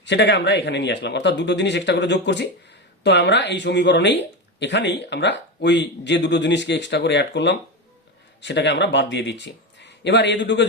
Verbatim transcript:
সেটাকে আমরা এখানে নিয়ে আসলাম, অর্থাৎ দুটো জিনিস এক্সট্রা করে যোগ করছি। তো আমরা এই সমীকরণেই এখানেই আমরা ওই যে দুটো জিনিসকে এক্সট্রা করে অ্যাড করলাম সেটাকে আমরা বাদ দিয়ে দিচ্ছি। এবার এই দুটোকে